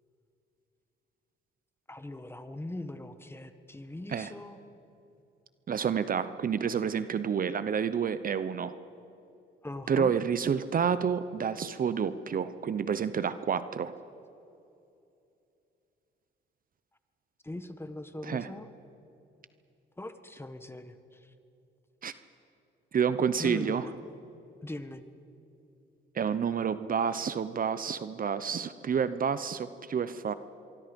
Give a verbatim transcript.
Allora, un numero che è diviso... Eh, la sua metà, quindi preso per esempio due, la metà di due è uno. Uh-huh. Però il risultato dà il suo doppio, quindi per esempio da quattro. Diviso per la sua metà? Eh. Porca miseria. Ti do un consiglio? Dimmi. È un numero basso, basso, basso. Più è basso, più è fa.